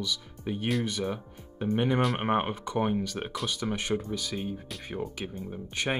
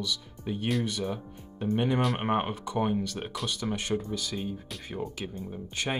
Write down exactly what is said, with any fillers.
the user the minimum amount of coins that a customer should receive if you're giving them change.